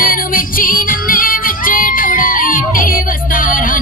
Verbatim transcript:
మెచ్చి నన్నే మెచ్చేటోడా ఇంటి వస్తారా